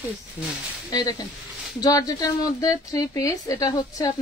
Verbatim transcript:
Piece, এই দেখেন জর্জেটের মধ্যে থ্রি পিস। এটা হচ্ছে